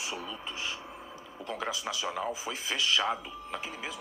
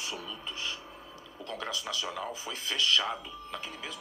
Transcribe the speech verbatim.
absolutos. O Congresso Nacional foi fechado naquele mesmo